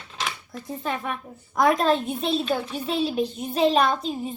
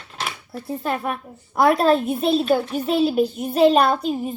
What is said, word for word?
Kaçıncı sayfa? Arkadaşlar yüz elli dört, yüz elli beş, yüz elli altı, yüz